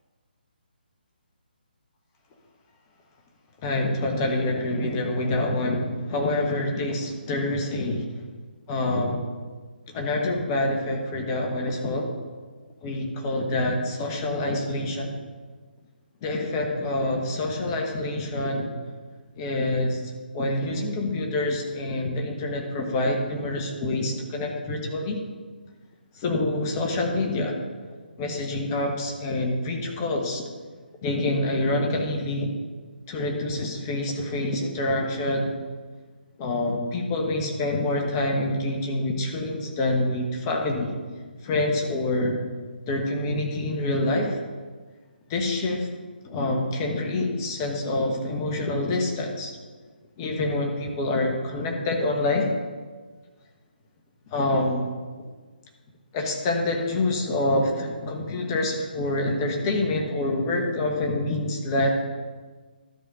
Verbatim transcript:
I totally agree with you with that one. However, this there's a um, another bad effect for that one as well. We call that social isolation. The effect of social isolation is while using computers and the internet provide numerous ways to connect virtually through social media, messaging apps, and video calls. They can ironically lead to reduces face-to-face interaction. Um, people may spend more time engaging with screens than with family, friends, or their community in real life. This shift um, can create sense of emotional distance, even when people are connected online. Um, Extended use of computers for entertainment or work often means less